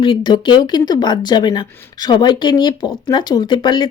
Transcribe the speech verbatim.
বৃদ্ধ কেউ কিন্তু বাদ যাবে না। সবাইকে নিয়ে পথ না চলতে পারলে